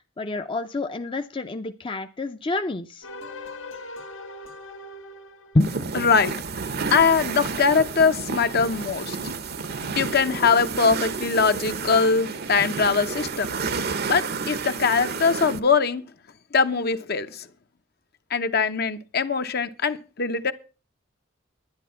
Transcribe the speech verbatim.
but you're also invested in the characters' journeys. Right. And the characters matter most. You can have a perfectly logical time travel system, but if the characters are boring, the movie fails. Entertainment, emotion, and relata-